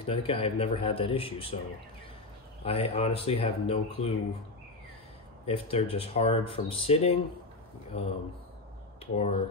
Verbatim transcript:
Connecticut, I've never had that issue, so I honestly have no clue if they're just hard from sitting um, or